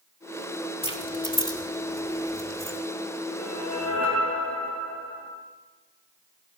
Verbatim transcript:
(no speech)